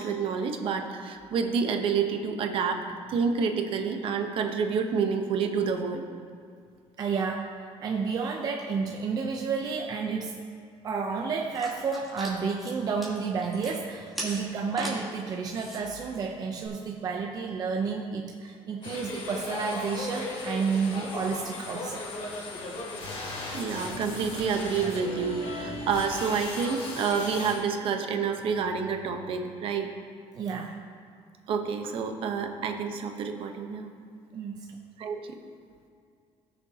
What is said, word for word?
with knowledge but with the ability to adapt, think critically, and contribute meaningfully to the world. Uh, yeah, and beyond that, in- individually and its uh, online platform are breaking down the barriers when we combine with the traditional classroom that ensures the quality learning, it includes the personalization and the holistic also. Yeah, completely agreed with you. Uh, so I think uh, we have discussed enough regarding the topic, right? Yeah. Okay, so uh, I can stop the recording now. Mm, stop. Thank you.